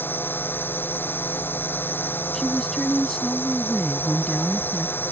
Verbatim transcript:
She was turning slowly away when down the cliff